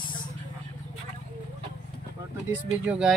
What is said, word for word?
For today's video guys,